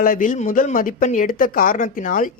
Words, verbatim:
அளவில் முதல் மதிப்பெண் எடுத்த காரணத்தினால்